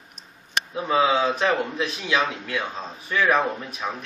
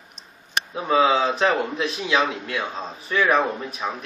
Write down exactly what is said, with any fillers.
那么在我们的信仰里面哈，虽然我们强调